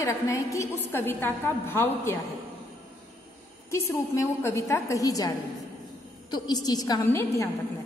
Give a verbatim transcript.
रखना है कि उस कविता का भाव क्या है, किस रूप में वो कविता कही जा रही है, तो इस चीज का हमने ध्यान रखना है।